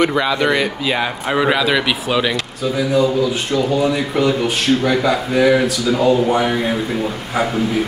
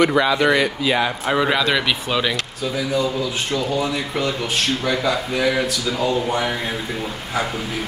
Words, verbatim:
would rather it, yeah, I would Perfect. rather it be floating. So then they'll we'll just drill a hole on the acrylic, it'll shoot right back there, and so then all the wiring and everything will happen to be